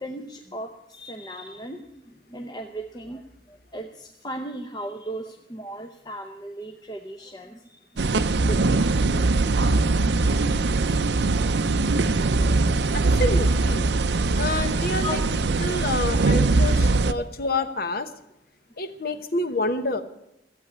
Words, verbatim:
pinch of cinnamon in everything. It's funny how those small family traditions make the biggest impact. Absolutely. Uh, they are like little uh, miracles uh, to our past. It makes me wonder